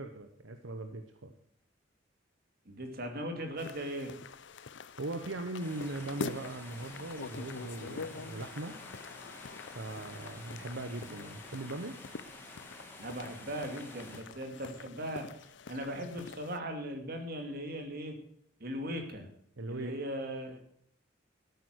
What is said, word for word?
عشرة ضربات شغل. بديت ساعدنا وقت تتغدى هو في عامل بامي بقى النهارده ولحمة فبحبها جدا. بتحب البامية؟ أنا بحبها جدا بس أنت بتحبها. أنا بحب بصراحة البامية اللي هي الإيه؟ الويكة اللي الويكة هي